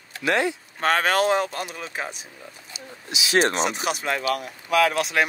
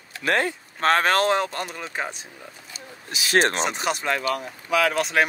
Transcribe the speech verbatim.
Nee? Maar wel op andere locaties inderdaad. Shit man. Dus dat gas blijven hangen. Maar er was alleen